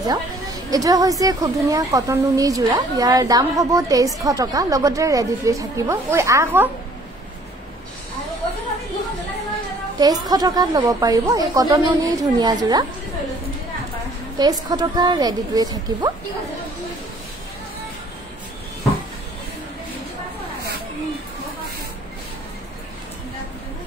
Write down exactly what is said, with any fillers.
এটা হৈছে খুব ধুনিয়া কটন নুনি জোৰা ইয়াৰ দাম হ'ব তেইশ টকা লগতে ৰেডি টু থাকিব ওই আখ তেইশ টকাত লব পাৰিব এই কটন নুনি ধুনিয়া জোৰা তেইশ টকা ৰেডি টু থাকিব